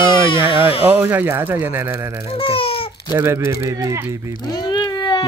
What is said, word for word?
ơi, Nhai ơi. Ô, sao dạ, sao dạ nè nè nè nè, ok. Đây, baby, baby, baby, baby.